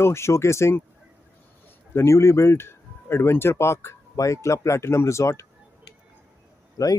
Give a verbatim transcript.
showcasing the newly built adventure park by Club Platinum Resort, right?